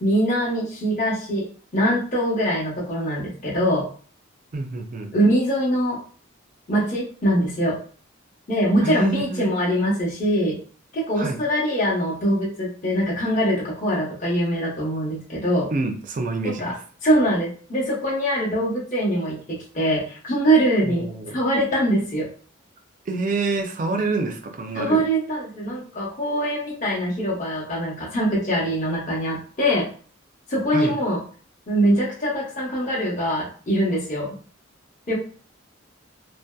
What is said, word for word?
南、東、南東ぐらいのところなんですけど、うんうんうん、海沿いの町なんですよ。で、もちろんビーチもありますし、結構オーストラリアの動物ってなんかカンガルーとかコアラとか有名だと思うんですけど、うん、そのイメージです。そうなんです。で、そこにある動物園にも行ってきて、カンガルーに触れたんですよ。えー、触れるんですか、カンガルー。触れたんですよ。なんか公園みたいな広場がなんかサンクチュアリーの中にあって、そこにもうめちゃくちゃたくさんカンガルーがいるんですよ。で、